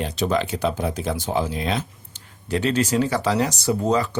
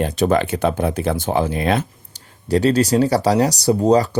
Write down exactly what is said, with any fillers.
Ya, coba kita perhatikan soalnya ya. Jadi di sini katanya sebuah